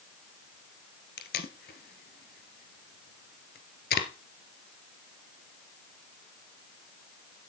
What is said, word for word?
(no speech)